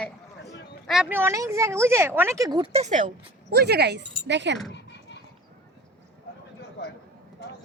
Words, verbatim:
আপনি অনেক জায়গায় ওই যে অনেকে ঘুরতেছেও ওই যে গাইস দেখেন